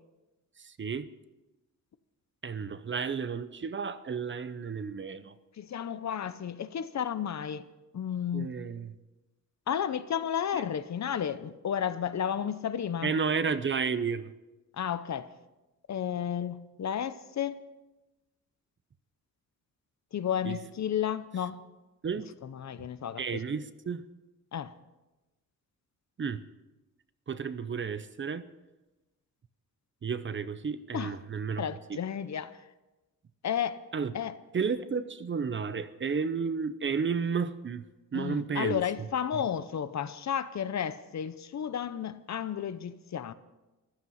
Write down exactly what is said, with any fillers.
Sì e no. La L non ci va e la N nemmeno. Ci siamo quasi. E che sarà mai? Mm. Eh, Allora mettiamo la R finale. O era sba- l'avevamo messa eh prima? no, era già Emir. Ah, ok. Eh, la S, tipo è Is. meschilla? No, Mm. visto mai, che ne so, che ha preso. Enis. Eh, Mm. Potrebbe pure essere. Io farei così e no, nemmeno così. tragedia. È, Allora, è, che lettera ci può andare? Emim, Emim, mm, ma non mm, allora, il penso. famoso pascià che resse il Sudan anglo-egiziano.